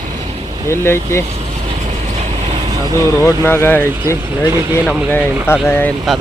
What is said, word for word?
ಎಲ್ಲಿ ಐತಿ ಅದು ರೋಡ್ನಾಗ ಐತಿ. ಬೆಳಗ್ಗೆ ನಮ್ಗೆ ಇಂಥದ ಇಂಥದ